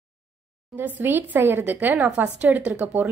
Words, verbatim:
இந்த ஸ்வீட் செய்யறதுக்கு நான் ஃபர்ஸ்ட் எடுத்துக்க பொருள்